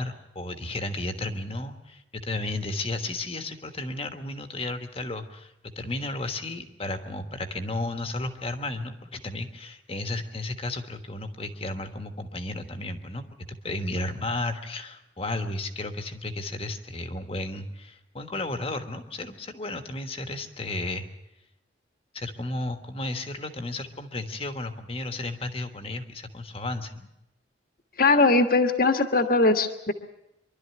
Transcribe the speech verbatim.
o dijeran que ya terminó, yo también decía, sí, sí, ya estoy por terminar, un minuto y ahorita lo, lo termino, algo así, para como para que no, no hacerlos quedar mal, ¿no? Porque también en ese, en ese caso creo que uno puede quedar mal como compañero también, pues, ¿no? Porque te pueden mirar mal o algo, y sí creo que siempre hay que ser este un buen, buen colaborador, ¿no? Ser, ser bueno, también ser este, ser como, ¿cómo decirlo? También ser comprensivo con los compañeros, ser empático con ellos, quizás con su avance, ¿no? Claro, y pues que no se trata de,